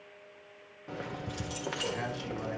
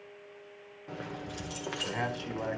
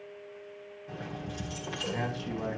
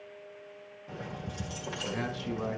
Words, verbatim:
Perhaps you are